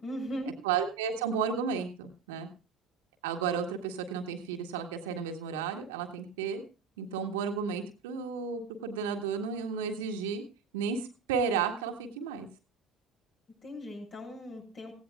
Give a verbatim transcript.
É Uhum. claro que esse é um bom argumento, né. Agora outra pessoa que não tem filho, se ela quer sair no mesmo horário, ela tem que ter, então, um bom argumento para o para o coordenador não não exigir, nem esperar que ela fique mais. Entendi, então tem